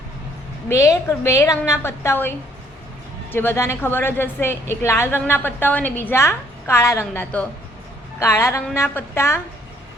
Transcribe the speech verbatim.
બે બે રંગના પત્તા હોય જે બધાને ખબર જ હશે. એક લાલ રંગના પત્તા હોય ને બીજા કાળા રંગના. તો કાળા રંગના પત્તા